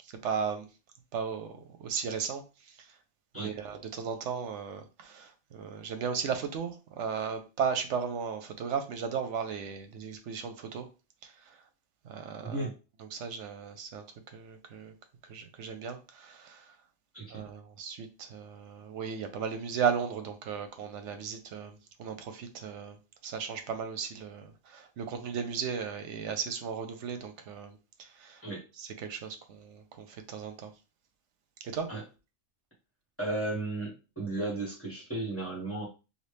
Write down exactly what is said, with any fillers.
C'est pas, pas au- aussi récent, Ouais. mais euh, de temps en temps, euh, euh, j'aime bien aussi la photo. Euh, pas, je suis pas vraiment photographe, mais j'adore voir les, les expositions de photos. Euh, Mhm. donc ça, je- c'est un truc que, que, que- que je- que j'aime bien. Ok. Euh, ensuite, euh, oui, il y a pas mal de musées à Londres, donc euh, quand on a de la visite, euh, on en profite. Euh, ça change pas mal aussi le, le contenu des musées euh, est assez souvent renouvelé, donc euh, Ouais. c'est quelque chose qu'on qu'on fait de temps en temps. Et toi? Ouais. Euh, Au-delà de ce que je fais généralement.